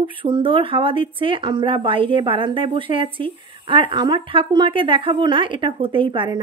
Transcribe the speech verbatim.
খুব সুন্দর হাওয়া দিচ্ছে, আমরা বাইরে বারান্দায় বসে আছি। আর আমার ঠাকুমাকে দেখাবো না এটা হতেই পারে না।